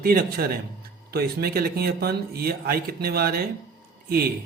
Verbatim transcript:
तीन अक्षर हैं, तो इसमें क्या लिखेंगे अपन, ये आई कितने बार है, ए,